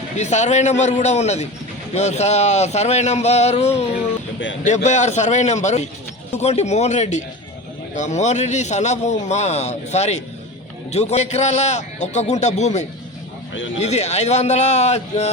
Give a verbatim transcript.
ఈ survey number కూడా ఉన్నది. సర్వే నెంబరు డెబ్బై ఆరు సర్వే నెంబరు జూకొంటి మోహన్ రెడ్డి మోహన్ రెడ్డి సనాపు మా సారీ జూకొంటి ఎకరాల ఒక్క గుంట భూమి. ఇది ఐదు వందల